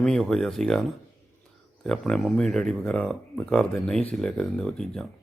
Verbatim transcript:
ਵੀ ਇਹੋ ਜਿਹਾ ਸੀਗਾ ਨਾ, ਅਤੇ ਆਪਣੇ ਮੰਮੀ ਡੈਡੀ ਵਗੈਰਾ ਘਰ ਦੇ ਨਹੀਂ ਸੀ ਲੈ ਕੇ ਦਿੰਦੇ ਉਹ ਚੀਜ਼ਾਂ।